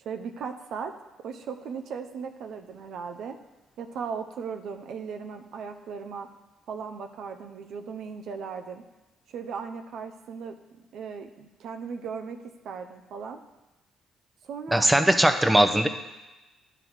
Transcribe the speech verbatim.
Şöyle birkaç saat o şokun içerisinde kalırdım herhalde. Yatağa otururdum, ellerime, ayaklarıma falan bakardım, vücudumu incelerdim. Şöyle bir ayna karşısında e, kendimi görmek isterdim falan. Ya Sonra sen de çaktırmazdın değil mi?